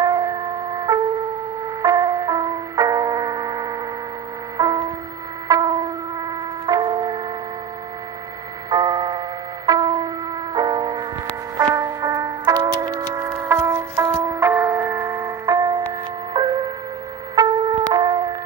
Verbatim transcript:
(no speech)